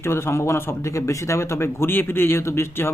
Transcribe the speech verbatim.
বৃষ্টিপাতের সম্ভাবনা সব থেকে বেশি থাকবে, তবে ঘুরিয়ে ফিরিয়ে যেহেতু বৃষ্টি হবে